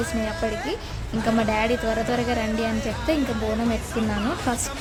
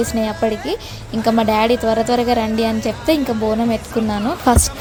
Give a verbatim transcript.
చేసినాయి. అప్పటికి ఇంకా మా డాడీ త్వర త్వరగా రండి అని చెప్తే ఇంకా బోనం ఎత్తుకున్నాను. ఫస్ట్